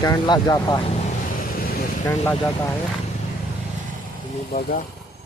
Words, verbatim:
स्टँडला जात आहे, स्टँडला जात आहे तुम्ही बघा.